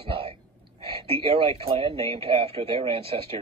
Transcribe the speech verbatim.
The Arite clan, named after their ancestor